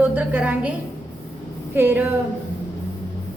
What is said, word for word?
ਉਧਰ ਕਰਾਂਗੇ। ਫਿਰ